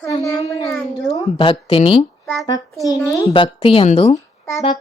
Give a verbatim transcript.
భక్తిని భక్తిని భక్తియందు